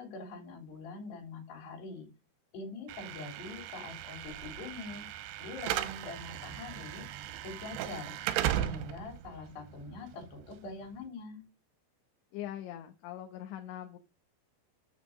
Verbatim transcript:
gerhana bulan dan matahari. Ini terjadi saat posisi bumi, bulan, dan matahari sejajar, sehingga salah satunya tertutup bayangannya. Iya, ya. Kalau gerhana bulan